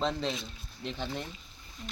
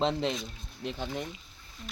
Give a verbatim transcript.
બંધ થઈ ગયું, દેખાત નહીં.